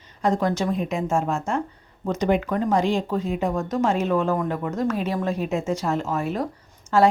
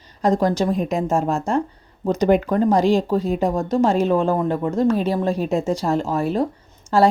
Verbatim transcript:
అది కొంచెం హీట్ అయిన తర్వాత గుర్తుపెట్టుకోండి, మరీ ఎక్కువ హీట్ అవ్వద్దు, మరీ లోలో ఉండకూడదు, మీడియంలో హీట్ అయితే చాలు ఆయిల్. అలా